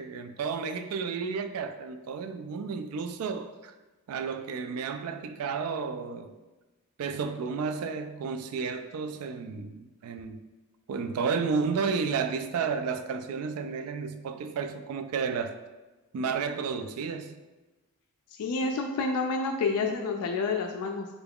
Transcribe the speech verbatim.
En todo México, yo diría que hasta en todo el mundo, incluso a lo que me han platicado, Peso Pluma hace conciertos en, en, en todo el mundo y la lista de las canciones en él en Spotify son como que de las más reproducidas. Sí, es un fenómeno que ya se nos salió de las manos.